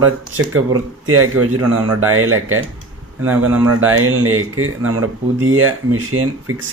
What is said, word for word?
ഉടച്ചൊക്കെ വൃത്തിയാക്കി വെച്ചിട്ടുണ്ട് നമ്മുടെ ഡയലൊക്കെ. നമുക്ക് നമ്മുടെ ഡയലിലേക്ക് നമ്മുടെ പുതിയ മെഷീൻ ഫിക്സ്